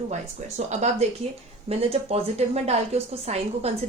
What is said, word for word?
To Y square. सो अब आप देखिए मैंने जब पॉजिटिव में डाल के उसको साइन को कंसिडर